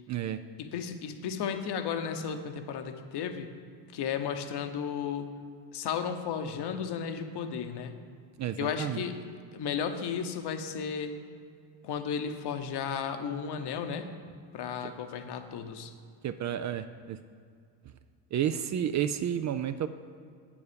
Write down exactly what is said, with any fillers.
É. E, princi- e principalmente agora nessa última temporada que teve, que é mostrando Sauron forjando os Anéis de Poder, né? Eu acho Exatamente. que melhor que isso vai ser quando ele forjar o Um Anel, né? Pra Que, governar todos. que é pra, é, esse, esse momento